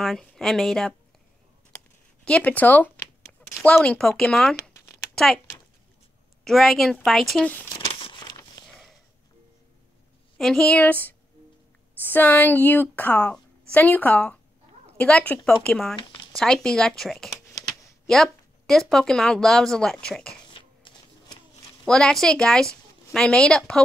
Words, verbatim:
I made up. Gipital, floating Pokemon, type Dragon Fighting. And here's Sunyucall. Sunyucall, electric Pokemon, type electric. Yep, this Pokemon loves electric. Well, that's it, guys. My made up Pokemon.